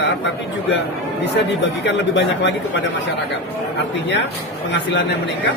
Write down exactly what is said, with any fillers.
tapi juga bisa dibagikan lebih banyak lagi kepada masyarakat. Artinya penghasilannya meningkat.